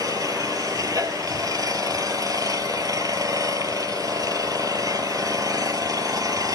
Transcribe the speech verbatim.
(no speech)